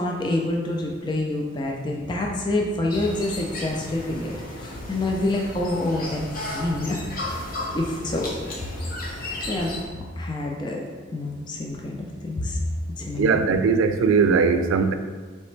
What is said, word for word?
not able to reply you back, then that's it. For you, it's just exhausted delay. And I'll be like, oh, oh, then fine. If so, yeah, had uh, you know, same kind of things. It's in Yeah, that is actually right. Sometimes